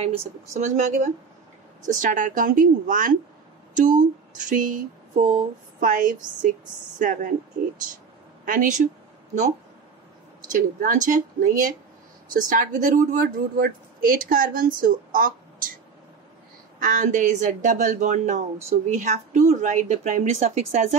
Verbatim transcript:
Time समझ में आ गई बात। So start our counting, one two three four five six seven eight. An issue? No. चलिए branch है नहीं है। So start with the root word, root word eight carbons, so oct, and there is a double bond now, so we have to write the primary suffix as a